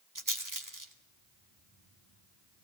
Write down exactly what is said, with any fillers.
(no speech)